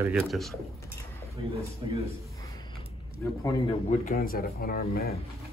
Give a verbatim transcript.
Gotta get this. Look at this, look at this. They're pointing their wood guns at an unarmed man.